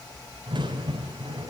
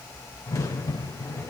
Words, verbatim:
(no speech)